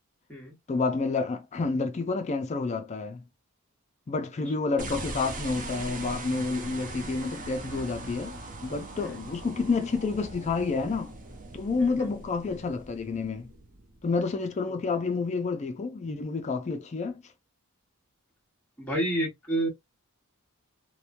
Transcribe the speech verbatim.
हुँ। तो बाद में ल लड़की को ना कैंसर हो जाता है। बट फिर भी वो लड़का उसके साथ में होता है, बाद में वो लड़की की मतलब डेथ भी हो जाती है। बट उसको कितने अच्छे तरीके से दिखाया गया है ना, तो वो हुँ, मतलब हुँ। वो काफ़ी अच्छा लगता है देखने में। तो मैं तो सजेस्ट करूँगा कि आप ये मूवी एक बार देखो, ये मूवी काफ़ी अच्छी है। भाई एक